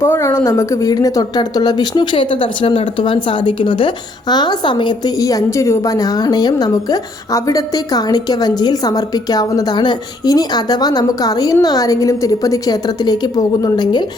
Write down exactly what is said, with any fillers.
എപ്പോഴാണോ നമുക്ക് വീടിന് തൊട്ടടുത്തുള്ള വിഷ്ണു ക്ഷേത്ര ദർശനം നടത്തുവാൻ സാധിക്കുന്നത് ആ സമയത്ത് ഈ അഞ്ച് രൂപ നാണയം നമുക്ക് അവിടുത്തെ കാണിക്ക വഞ്ചിയിൽ സമർപ്പിക്കാവുന്നതാണ്. ഇനി അഥവാ നമുക്ക് അറിയുന്ന ആരെങ്കിലും തിരുപ്പതി ക്ഷേത്രത്തിലേക്ക് പോകുന്നുണ്ടെങ്കിൽ